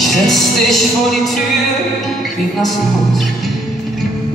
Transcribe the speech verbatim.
Setz dich vor die Tür wie nassen Hund.